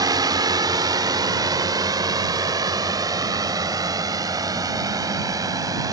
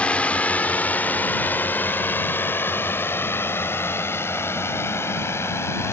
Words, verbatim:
(no speech)